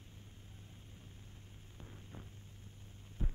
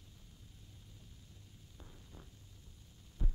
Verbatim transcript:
(no speech)